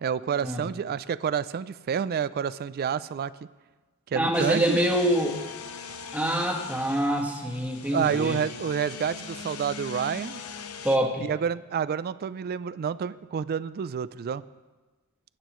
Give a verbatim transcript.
É o coração ah. de... Acho que é coração de ferro, né? É coração de aço lá que... que é ah, mas tanque. Ele é meio... Ah, tá, sim, entendi. Aí ah, o resgate do soldado Ryan. Top. E agora, agora não tô me lembrando, não tô me acordando dos outros, ó.